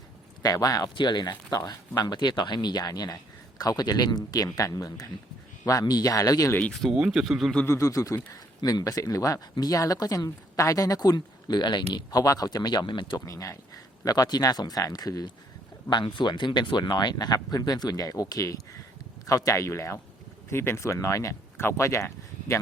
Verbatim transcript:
แต่ว่าออฟเชื่อเลยนะต่อบางประเทศต่อให้มียาเนี่ยนะเขาก็จะเล่นเกมการเมืองกันว่ามียาแล้วยังเหลืออีก ศูนย์จุดศูนย์ศูนย์ศูนย์ศูนย์ศูนย์หนึ่งเปอร์เซ็นต์ หรือว่ามียาแล้วก็ยังตายได้นะคุณหรืออะไรอย่างนี้เพราะว่าเขาจะไม่ยอมให้มันจบง่ายๆแล้วก็ที่น่าสงสารคือบางส่วนซึ่งเป็นส่วนน้อยนะครับเพื่อนๆส่วนใหญ่โอเคเข้าใจอยู่แล้วที่เป็นส่วนน้อยเนี่ยเขาก็จะยัง